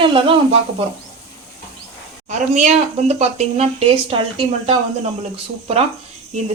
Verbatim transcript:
தான் நம்ம பார்க்க போகிறோம். அருமையாக வந்து பார்த்தீங்கன்னா டேஸ்ட் அல்டிமேட்டாக வந்து நம்மளுக்கு சூப்பராக இந்த